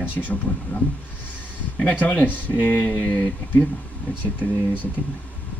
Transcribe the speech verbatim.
Así eso pues hablamos. Venga chavales, eh, espíritu, el siete de septiembre.